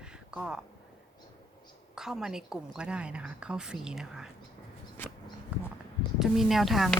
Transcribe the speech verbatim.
ก็เข้ามาในกลุ่มก็ได้นะคะเข้าฟรีนะคะก็จะมีแนวทาง